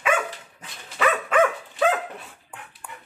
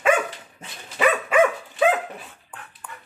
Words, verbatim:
(no speech)